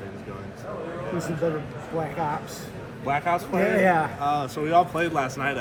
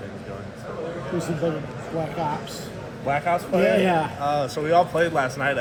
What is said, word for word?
Going, so. Who's the Black Ops? Black Ops player? Yeah, yeah. Uh, so we all played last night.